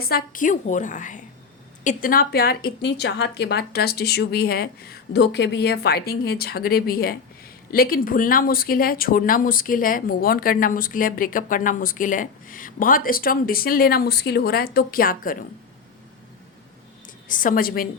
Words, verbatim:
ऐसा क्यों हो रहा है? इतना प्यार, इतनी चाहत के बाद ट्रस्ट इश्यू भी है, धोखे भी है, फाइटिंग है, झगड़े भी है, लेकिन भूलना मुश्किल है, छोड़ना मुश्किल है, मूव ऑन करना मुश्किल है, ब्रेकअप करना मुश्किल है, बहुत स्ट्रॉन्ग डिसीजन लेना मुश्किल हो रहा है। तो क्या करूं? समझ में